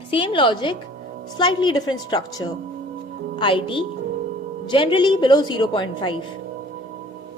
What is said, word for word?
Same logic, slightly different structure. I T generally below zero point five.